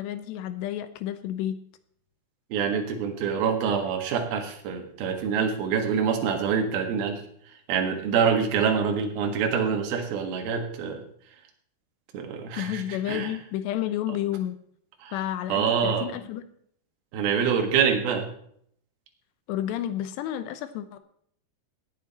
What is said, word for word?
دي هتضيق كده في البيت. يعني انت كنت رافضه شقه في تلاتين ألف وجاي تقولي مصنع زبادي ب تلاتين ألف؟ يعني ده راجل كلام يا راجل؟ هو انت جاي تاخدي نصيحتي ولا جاي ت- ت- ما هو الزبادي بيتعمل يوم بيومه، فعلى قد التلاتين اه، ألف بقى. هنعمله اورجانيك بقى. أورجانيك، بس أنا للأسف